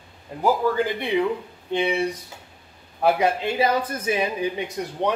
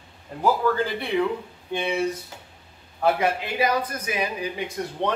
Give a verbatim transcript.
And what we're going to do is, I've got eight ounces in. It mixes one